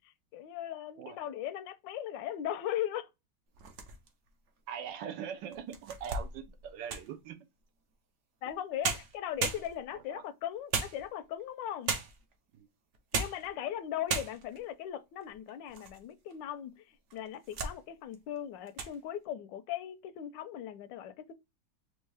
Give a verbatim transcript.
Kiểu như là Ủa? cái đầu đĩa nó nát bét, nó gãy làm đôi luôn. Ai à? Ai không tưởng tượng ra được. Bạn không nghĩ cái đầu đĩa xê đê là nó sẽ rất là cứng, nó sẽ rất là cứng đúng không? Nhưng mà nó gãy làm đôi thì bạn phải biết là cái lực nó mạnh cỡ nào, mà bạn biết cái mông là nó sẽ có một cái phần xương gọi là cái xương cuối cùng của cái cái xương sống mình, là người ta gọi là cái xương